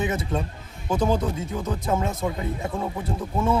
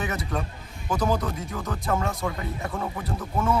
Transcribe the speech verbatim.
হয়ে গেছে ক্লাব প্রথমত। দ্বিতীয়ত হচ্ছে আমরা সরকারি এখনও পর্যন্ত কোনো